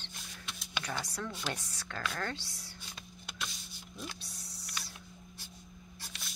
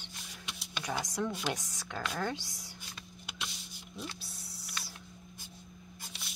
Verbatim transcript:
Draw some whiskers. Oops.